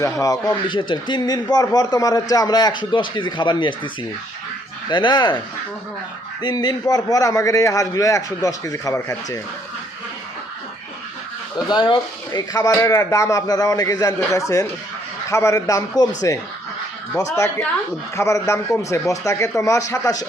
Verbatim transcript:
হ্যাঁ কম বেশি হচ্ছে তিন দিন পর পর তোমার হচ্ছে আমরা একশো দশ কেজি খাবার নিয়ে আসতেছি তাই না তিন দিন পর পর আমাদের এই হাঁসগুলো একশো দশ কেজি খাবার খাচ্ছে তো যাই হোক এই খাবারের দাম আপনারা অনেকে জানতে চাইছেন খাবারের দাম কমছে বস্তাকে খাবারের দাম কমছে বস্তাকে তোমার সাতাশ